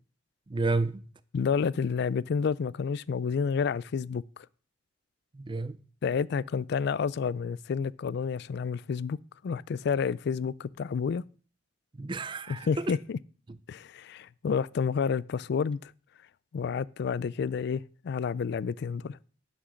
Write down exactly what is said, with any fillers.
جامد. دولت اللعبتين دولت ما كانوش موجودين غير على الفيسبوك. جامد. ساعتها كنت انا اصغر من السن القانوني عشان اعمل فيسبوك، رحت سارق الفيسبوك بتاع ابويا. ورحت مغير الباسورد، وقعدت بعد كده ايه العب اللعبتين دول.